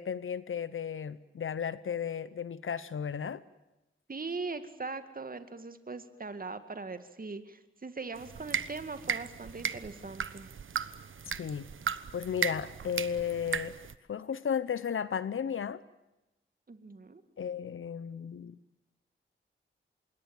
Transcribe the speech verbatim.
pendiente de, de hablarte de, de mi caso, ¿verdad? Sí, exacto. Entonces, pues te hablaba para ver si, si seguíamos con el tema. Fue bastante interesante. Sí, pues mira, eh, fue justo antes de la pandemia. Ujú. eh,